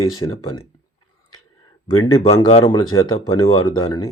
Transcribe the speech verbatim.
చేసిన పని. వెండి బంగారముల చేత పనివారు దానిని